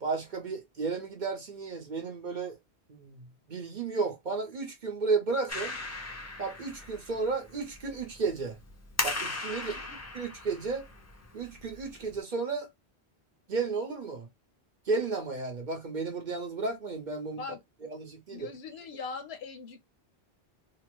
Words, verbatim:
Başka bir yere mi gidersiniz? Benim böyle bilgim yok. Bana üç gün buraya bırakın. Bak üç gün sonra üç gün üç gece. Bak üç gün değil, üç gün üç gece. üç gün üç gece sonra gelin, olur mu? Gelin ama yani. Bakın beni burada yalnız bırakmayın. Ben bu alıcık değilim. Gözünün yağını encik